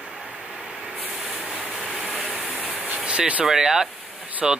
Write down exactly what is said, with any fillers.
See, it's already out. So